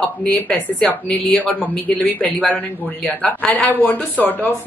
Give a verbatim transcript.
अपने पैसे से अपने लिए और मम्मी के लिए भी पहली बार मैंने गोल्ड लिया था, and I want to sort of